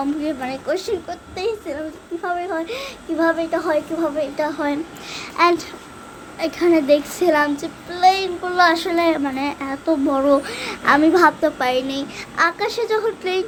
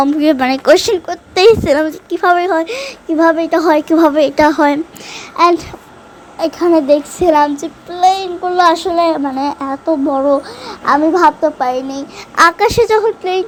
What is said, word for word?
আমাকে মানে কোয়েশ্চেন করতেইছিলাম কীভাবে হয় কীভাবে এটা হয় কীভাবে এটা হয় অ্যান্ড এখানে দেখছিলাম যে প্লেনগুলো আসলে মানে এত বড় আমি ভাবতে পারিনি। আকাশে যখন প্লেন